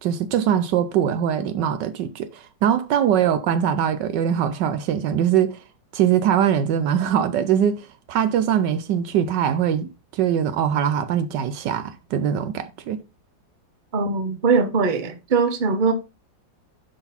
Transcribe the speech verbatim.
就是就算说不也会礼貌的拒绝。然后，但我也有观察到一个有点好笑的现象，就是其实台湾人真的蛮好的，就是他就算没兴趣，他也会就有种哦，好了好了，帮你加一下的那种感觉。哦，我也会耶，就想说，